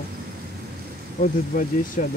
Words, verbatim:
От двадцять два.